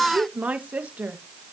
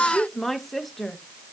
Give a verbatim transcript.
She's my sister.